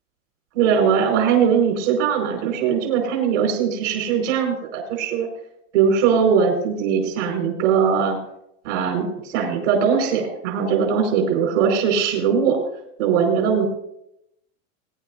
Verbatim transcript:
对，我我还以为你知道呢，就是这个猜谜游戏其实是这样子的，就是比如说我自己想一个，呃，想一个东西，然后这个东西比如说是食物，就我觉得